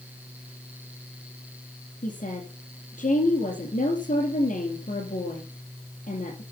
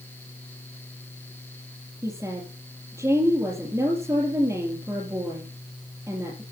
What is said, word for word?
He said Jamie wasn't no sort of a name for a boy, and that